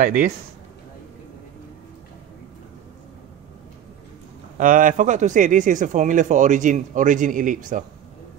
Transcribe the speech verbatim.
like this. Uh, I forgot to say this is a formula for origin origin ellipse. So.